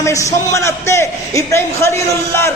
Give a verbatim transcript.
সম্মানার্থে ইব্রাহিম খলিলুল্লাহর